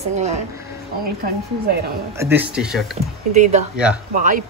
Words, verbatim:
உங்களுக்கு confuse ஆயிராங்க. This t-shirt. இது இதா? Yeah. வாய்